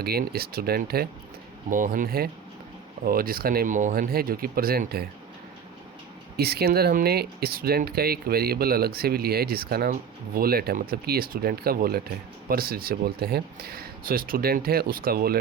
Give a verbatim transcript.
Again student है, मोहन है, और जिसका नेम मोहन है जो कि प्रेजेंट है। इसके अंदर हमने स्टूडेंट का एक वेरिएबल अलग से भी लिया है जिसका नाम वॉलेट है, मतलब कि ये स्टूडेंट का वॉलेट है, पर्स जिसे बोलते हैं। सो स्टूडेंट है, उसका वॉलेट